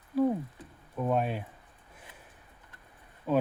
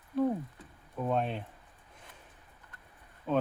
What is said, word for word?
Ну, буває.